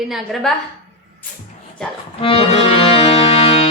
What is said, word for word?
ના ગરબા ચાલો